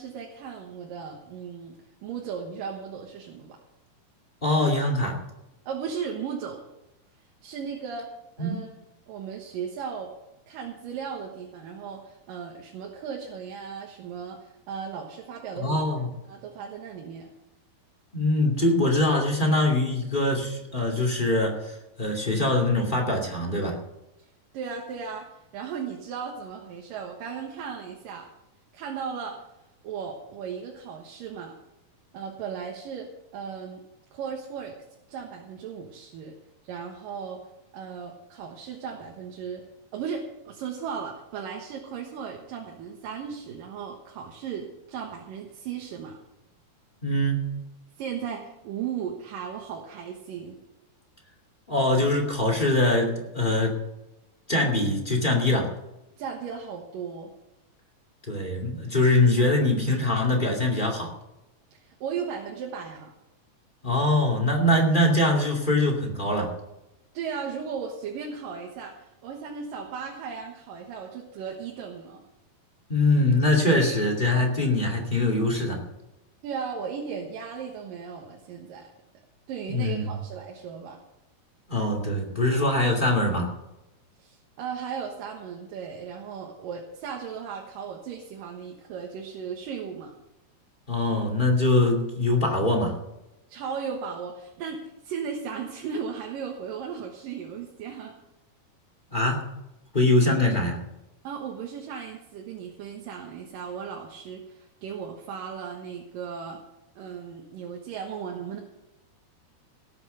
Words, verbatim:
是在看我的嗯母走，你知道母走是什么吧？哦，银行卡。呃，不是母走，是那个嗯，我们学校看资料的地方，然后呃什么课程呀，什么呃老师发表的论文哦，啊，都发在那里面。嗯，就我知道了，就相当于一个学呃，就是呃学校的那种发表墙，对吧？对呀，对呀。然后你知道怎么回事儿？我刚刚看了一下，看到了我我一个考试嘛，呃，本来是呃 coursework 占百分之五十，然后呃考试占百分之呃不是我说错了，本来是 coursework 占百分之三十，然后考试占百分之七十嘛。嗯，现在五五开，我好开心。哦，就是考试的呃占比就降低了。降低了好多。对，就是你觉得你平常的表现比较好。我有百分之百啊。哦，那那那这样子就分儿就很高了。对啊，如果我随便考一下，我像个小巴卡一样考一下，我就得一等了。嗯，那确实，这还对你还挺有优势的。对啊，我一点压力都没有了。现在对于那个考试嗯，来说吧，哦，对，不是说还有三门儿吗？呃，还有三门对，然后我下周的话考我最喜欢的一科就是税务嘛。哦，那就有把握嘛。超有把握。但现在想起来，我还没有回我老师邮箱。啊，回邮箱干啥呀？啊，我不是上一次跟你分享了一下，我老师给我发了那个嗯邮件，问我能不能